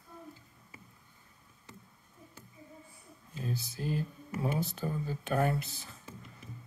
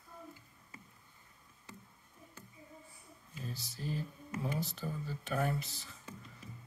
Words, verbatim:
You see, most of the times